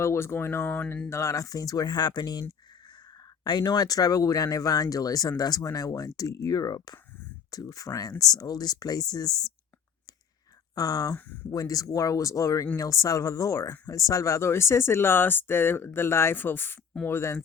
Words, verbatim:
what was going on and a lot of things were happening. I know I traveled with an evangelist, and that's when I went to Europe, to France, all these places. Uh, when this war was over in El Salvador. El Salvador, it says it lost the, the life of more than